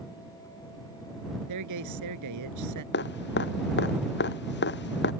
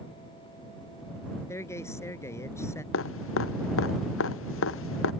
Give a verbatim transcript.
Sergey Sergeyevich sent me